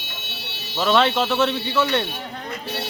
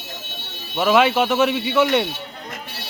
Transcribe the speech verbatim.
বড় ভাই কত করে বিক্রি করলেন?